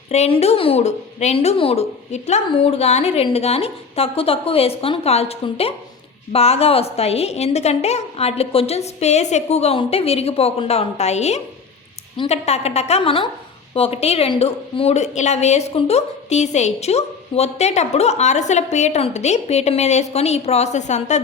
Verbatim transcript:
రెండు మూడు రెండు మూడు ఇట్లా మూడు కానీ రెండు కానీ తక్కువ తక్కువ వేసుకొని కాల్చుకుంటే బాగా వస్తాయి. ఎందుకంటే వాటికి కొంచెం స్పేస్ ఎక్కువగా ఉంటే విరిగిపోకుండా ఉంటాయి. ఇంకా టకటక మనం ఒకటి రెండు మూడు ఇలా వేసుకుంటూ తీసేయచ్చు. ఒత్తేటప్పుడు అరసల పీట ఉంటుంది, పీట మీద వేసుకొని ఈ ప్రాసెస్ అంతా